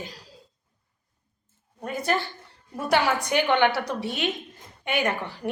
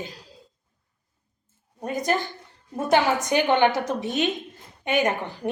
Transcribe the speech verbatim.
দেখেছো বুতাম আছে, গলাটা তো ভি। এই দেখো